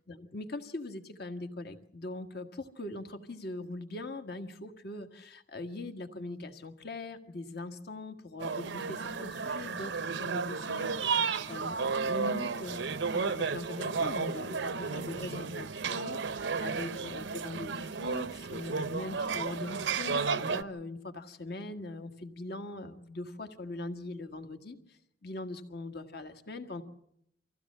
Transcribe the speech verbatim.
Mais comme si vous étiez quand même des collègues. Donc, heu, pour que l'entreprise, heu, roule bien, ben, il faut que, heu, il y ait de la communication claire, des instants pour, heu, débriefer certains sujets, d'autres déjà négocier, heu, les limites, heu, Zie je door hè, met. d'intervention de de la mauvais intervention avec, heu, par exemple, heu, même tout à l'heure de meeting, tu vois, heu, une fois par semaine, heu, on fait le bilan, heu, ou deux fois, tu vois, le lundi et le vendredi. Bilan de ce qu'on doit faire la semaine, ven